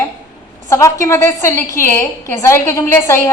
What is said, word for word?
सबक की मदद से लिखिए कि ज़ाइल के जुमले सही है